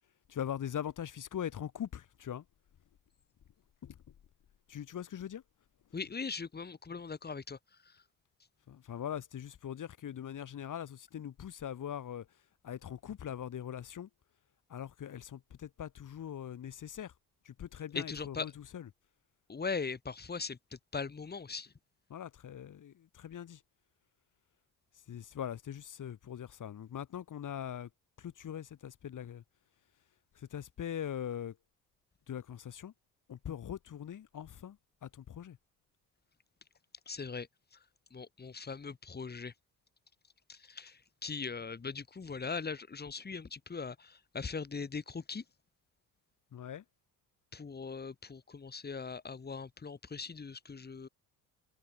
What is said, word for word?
Tu vas avoir des avantages fiscaux à être en couple, tu vois. Tu, tu vois ce que je veux dire? Oui, oui, je suis complètement d'accord avec toi. Enfin, enfin voilà, c'était juste pour dire que de manière générale, la société nous pousse à avoir, euh, à être en couple, à avoir des relations, alors qu'elles sont peut-être pas toujours euh, nécessaires. Tu peux très bien Et être toujours pas. heureux tout seul. Ouais, et parfois c'est peut-être pas le moment aussi. Voilà, très, très bien dit. C'est, c'est- voilà, c'était juste euh, pour dire ça. Donc maintenant qu'on a clôturé cet aspect de la, cet aspect euh, de la conversation, on peut retourner enfin à ton projet. C'est vrai. Mon, mon fameux projet. Qui, euh, bah du coup, voilà, là j- j'en suis un petit peu à, à faire des, des croquis Ouais. pour, euh, pour commencer à avoir un plan précis de ce que je